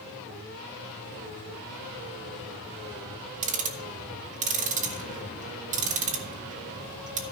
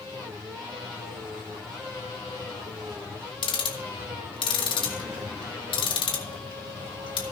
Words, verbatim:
(no speech)